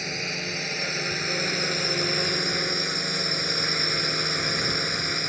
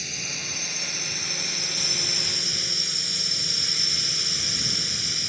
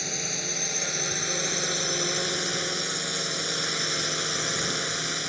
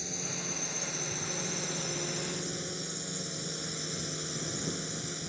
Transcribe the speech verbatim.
(no speech)